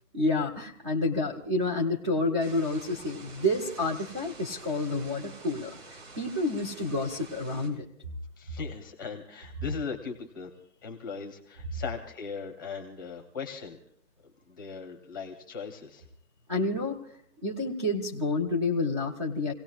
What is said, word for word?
Yeah, and the guy, you know, and the tour guide would also say, this artifact is called the water cooler. People used to gossip around it. Yes, and this is a cubicle. Employees sat here and uh, questioned um, their life choices. And you know, you think kids born today will laugh at the